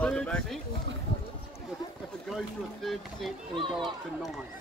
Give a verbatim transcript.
Third set, if it goes to a third set, it'll go up to nine.